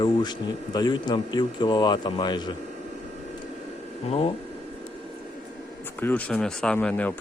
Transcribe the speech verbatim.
Ушні дають нам пів кіловата майже. Ну, включене саме необхідне.